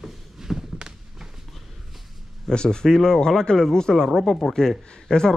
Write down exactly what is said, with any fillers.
Esa es fila. Ojalá que les guste la ropa porque esa